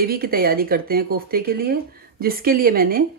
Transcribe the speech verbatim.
gravy की तैयारी करते हैं कोफ्ते के लिए, जिसके लिए मैंने